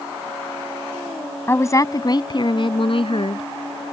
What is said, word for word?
I was at the Great Pyramid when I heard.